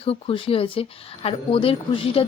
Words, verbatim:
খুব খুশি হয়েছে। আর ওদের খুশিটা